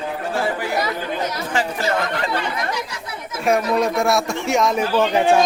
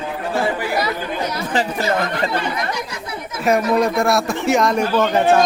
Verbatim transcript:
त्यामुळे तर आता आले बघायचा